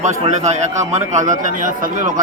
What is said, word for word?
सुभाष फळदेसाय एका मन काळजांतल्यान ह्या सगळ्या लोकांनी